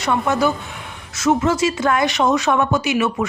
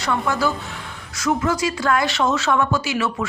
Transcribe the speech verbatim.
সম্পাদক শুভ্রজিৎ রায়, সহ সভাপতি নূপুর